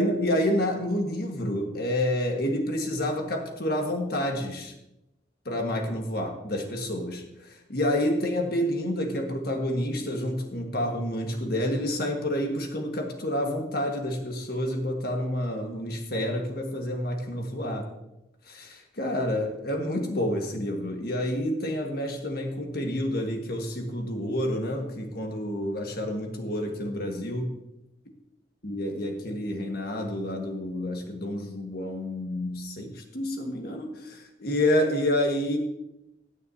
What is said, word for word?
E aí, na, no livro, é, ele precisava capturar vontades para a máquina voar das pessoas. E aí tem a Belinda, que é a protagonista, junto com o par romântico dela, eles saem por aí buscando capturar a vontade das pessoas e botar numa, numa esfera que vai fazer a máquina voar. Cara, é muito bom esse livro. E aí tem a, mexe também com um período ali que é o ciclo do ouro, né? Que quando acharam muito ouro aqui no Brasil, e, e aquele reinado lá do, acho que é Dom João sexto, se eu não me engano, e, e aí